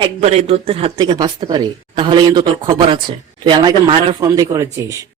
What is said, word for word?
একবার এই দৈত্যের হাত থেকে বাঁচতে পারি, তাহলে কিন্তু তোর খবর আছে। তুই আমাকে মারার ফোন দিয়ে করেছিস,